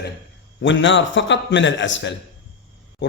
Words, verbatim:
والنار فقط من الأسفل.